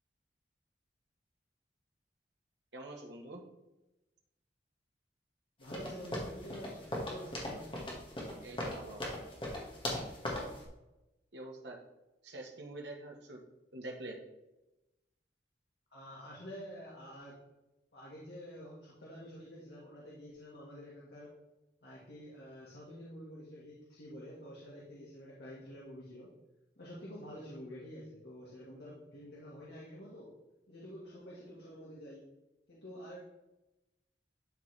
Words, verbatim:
কেমন আছো বন্ধু? ভালো আছি বন্ধু, তুমি কেমন আছো? কি করছো এখন? এই তো ভালো আছি। কি অবস্থা? শেষ কি মুভি দেখা শু- দেখলে? আহ, আসলে আহ, আগে যে সপ্তাহটা আমি ছুটি পেয়েছিলাম ওটাতে গিয়েছিলাম আমাদের এখানকার আহ, একটি সাউথ ইন্ডিয়ান মুভি পড়েছিল হিট থ্রি বলে, তো সেটা দেখতে গিয়েছিলাম। একটা ক্রাইম থ্রিলার মুভি ছিল। আর সত্যি খুব ভালো ছিল মুভিটা, ঠিক আছে। তো সেরকম তো ফিল্ম দেখা হয় না আগের মতো, যেটুকু সময় পাই সেটুকু সময়ের মধ্যে যাই। কিন্তু আর